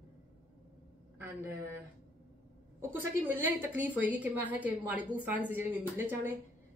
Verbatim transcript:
and वो कुछ की मिलने की तकलीफ होएगी कि मैं है कि माड़ी बू फैंस जिहड़े भी मिलने चाहने